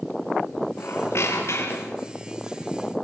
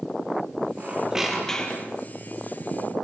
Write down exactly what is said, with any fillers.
(no speech)